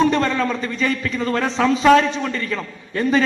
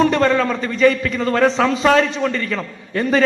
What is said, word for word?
വിരലമർത്തി വിജയിപ്പിക്കുന്നത് വരെ സംസാരിച്ചു കൊണ്ടിരിക്കണം. എന്തിന്?